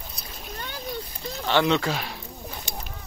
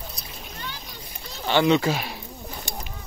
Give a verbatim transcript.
А ну-ка.